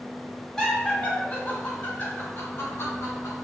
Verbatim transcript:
(no speech)